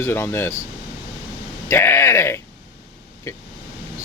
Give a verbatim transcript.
Is it on this? Daddy!